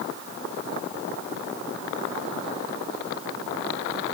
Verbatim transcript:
(no speech)